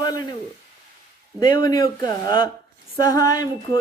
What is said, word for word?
నువ్వు దేవుని యొక్క సహాయం